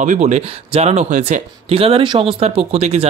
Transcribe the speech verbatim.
হবে বলে জানানো হয়েছে। ঠিকাদারি সংস্থার পক্ষ থেকে